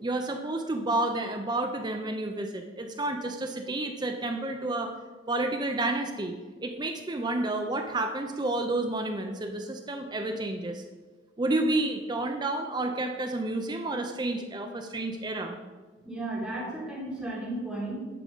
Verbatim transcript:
You are supposed to bow, them, bow to them when you visit. It's not just a city, it's a temple to a political dynasty. It makes me wonder what happens to all those monuments if the system ever changes. Would you be torn down or kept as a museum or a strange of a strange era? Yeah, that's a concerning point.